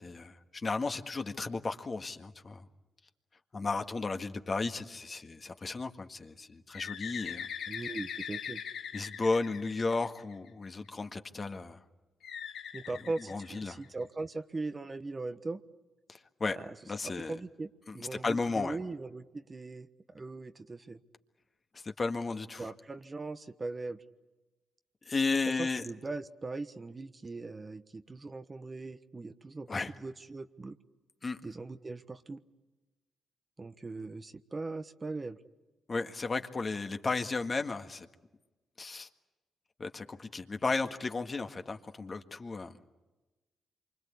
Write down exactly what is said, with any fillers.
Et heu, généralement, c'est toujours des très beaux parcours aussi, hein, tu vois? Un marathon dans la ville de Paris, c'est c'est c'est c'est impressionnant quand même, c'est c'est très joli et heu Oui, tout à fait. Lisbonne ou New York ou ou les autres grandes capitales, heu, Mais par contre, si grandes tu villes. si tu es en train de circuler dans la ville en même temps, Ouais, bah, ce là, sera un peu c'est compliqué. mmh, Ils vont c'était te pas le bloquer, moment, ouais. oui, ils vont bloquer tes ah oui, oui, tout à fait. C'était pas le moment du tout. Tu auras plein de gens, c'est pas agréable. Sachant que Et de base, Paris, c'est une ville qui est, heu, qui est toujours encombrée, où il y a toujours beaucoup ouais. de voitures, blo Mmh. des embouteillages partout. Donc heu, c'est pas c'est pas agréable. Ouais, c'est vrai que pour les les Parisiens eux-mêmes, c'est ça va être compliqué. Mais pareil dans toutes les grandes villes, en fait, hein, quand on bloque tout, heu